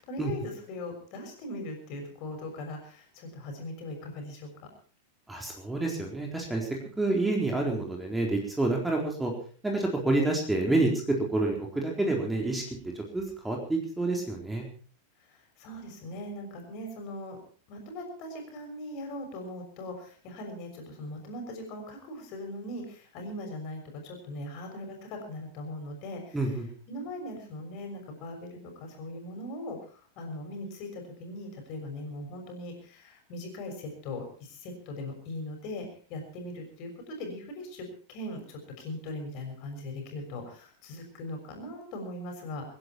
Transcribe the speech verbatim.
とりあえずそれを出してみるっていう行動から、ちょっと始めてはいかがでしょうか？あ、そうですよね。確かにせっかく家にあるものでね、できそうだからこそ、なんかちょっと掘り出して目につくところに置くだけでもね、意識ってちょっとずつ変わっていきそうですよね。そうですね。なんかね、その、まとまった時間にやろうと思うと、やはりね、ちょっとそのまとまった時間を確保するのに、あ、今じゃないとか、ちょっとね、ハードルが高くなると思うので、うんうん。目の前にあるそのね、なんかバーベルとかそういうものを、あの、目についた時に、例えばね、もう本当に短いセット、いちセットでもいいので、やってみるっていうことで、リフレッシュ兼ちょっと筋トレみたいな感じでできると続くのかなと思いますが。